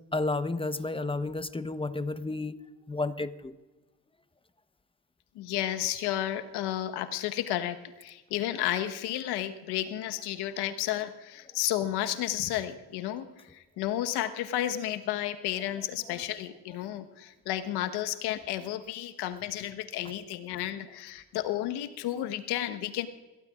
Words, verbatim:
allowing us by allowing us to do whatever we wanted to. Yes, you're uh, absolutely correct. Even I feel like breaking the stereotypes are so much necessary, you know. No sacrifice made by parents, especially, you know, like mothers can ever be compensated with anything. And the only true return we can